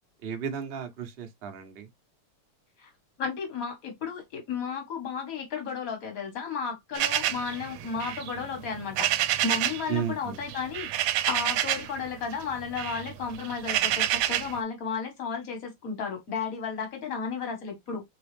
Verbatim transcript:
ఏ విధంగా కృషి చేస్తారండి? అంటే మా ఇప్పుడు ఇ మాకు బాగా ఎక్కడ గొడవలవుతాయో తెలుసా? మా అక్కలు, మా అన్న మాతో గొడవలవుతాయన్నమాట. మమ్మీ వాళ్ళకి కూడా హుహు. అవుతాయి కానీ ఆహ్, తోడికోడళ్ళు కదా! వాళ్ళలో వాళ్ళే కాంప్రమైజ్ అయిపోతారు. చక్కగా వాళ్ళకి వాళ్ళే సాల్వ్ చేసేసుకుంటారు. డ్యాడీ వాళ్ళ దాకైతే రానివ్వరసలెప్పుడు.